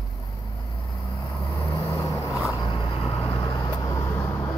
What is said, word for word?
(no speech)